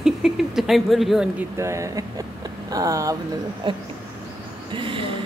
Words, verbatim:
Timer भी on किया है। हाँ आपने